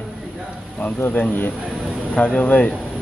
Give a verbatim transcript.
往这边移，它就会